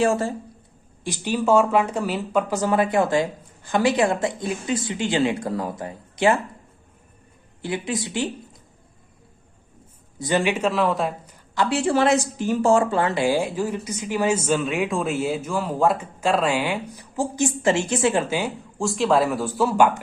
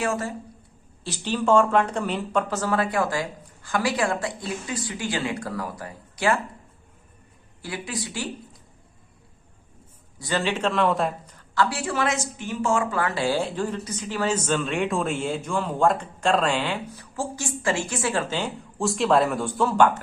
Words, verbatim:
क्या होता है स्टीम पावर प्लांट का मेन पर्पस हमारा क्या होता है, हमें क्या करता है इलेक्ट्रिसिटी जनरेट करना होता है। क्या इलेक्ट्रिसिटी जनरेट करना होता है। अब ये जो हमारा स्टीम पावर प्लांट है, जो इलेक्ट्रिसिटी हमारी जनरेट हो रही है, जो हम वर्क कर रहे हैं वो किस तरीके से करते हैं उसके बारे में दोस्तों हम बात